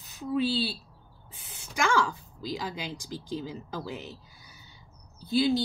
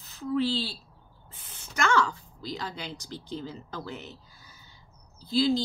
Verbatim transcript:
free stuff we are going to be giving away. You need